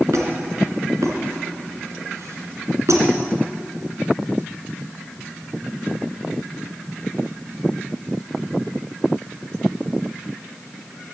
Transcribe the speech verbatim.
(no speech)